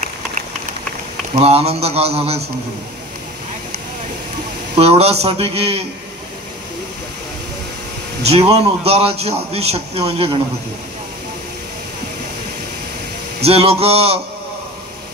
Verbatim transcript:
मला आनंद का झालाय समजून. तो एवढ्यासाठी की जीवन उद्धाराची आदी शक्ती म्हणजे गणपती. जे लोक